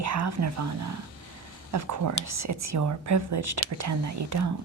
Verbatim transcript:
have nirvana. Of course, it's your privilege to pretend that you don't.